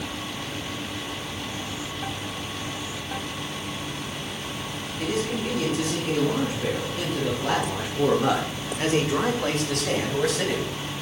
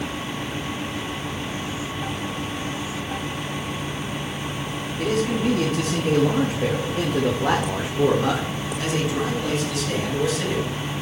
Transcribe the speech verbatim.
It is convenient to sink a large barrel into the flat marsh or mud as a dry place to stand or sit in.